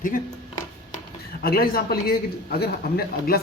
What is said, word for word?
ठीक है। अगला एग्जाम्पल ये है कि अगर हमने अगला